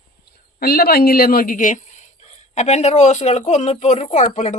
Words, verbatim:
നല്ല ഭംഗിയില്ലേ നോക്കിക്കേ. അപ്പം എൻ്റെ റോസുകൾക്ക് ഒന്നും ഇപ്പോൾ ഒരു കുഴപ്പമില്ല.